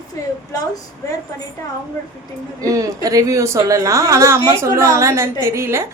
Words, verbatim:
Blouse வேர் பண்ணிட்டு அவங்களோட fitting review சொல்லலாம். ஆனால் அம்மா சொல்லுவாங்களா என்னன்னு தெரியல.